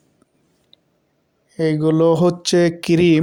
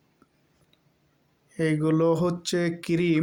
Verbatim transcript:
এইগুলো হচ্ছে ক্রিম।